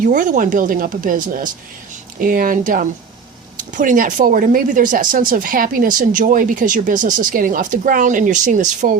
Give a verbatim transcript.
You're the one building up a business and um, putting that forward. And maybe there's that sense of happiness and joy because your business is getting off the ground and you're seeing this forward.